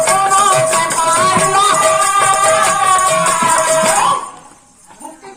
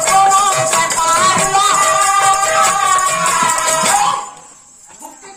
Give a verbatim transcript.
(no speech)